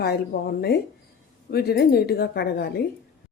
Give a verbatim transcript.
కాయలు బాగున్నాయి. వీటిని నీట్గా కడగాలి.